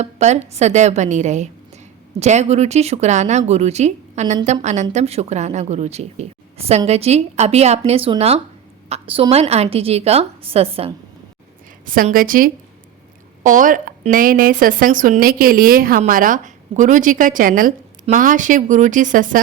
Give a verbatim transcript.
पर सदैव बनी रहे। जय गुरु जी, शुक्राना गुरु जी, अनंतम अनंतम शुक्राना गुरु जी। संगत जी, अभी आपने सुना सुमन आंटी जी का सत्संग। संगत जी, और नए नए सत्संग सुनने के लिए हमारा गुरु जी का चैनल महाशिव गुरु जी सत्संग